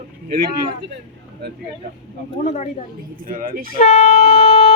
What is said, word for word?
এদিকে ঠিক আছে